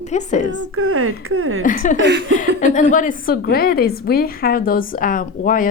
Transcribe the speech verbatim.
pieces. Oh, good, good. and, and what is so great is we have those um, wire